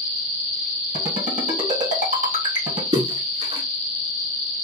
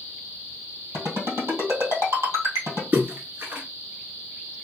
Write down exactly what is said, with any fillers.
(no speech)